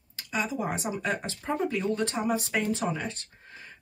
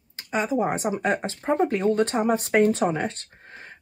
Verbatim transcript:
Otherwise, I'm, uh, it's probably all the time I've spent on it.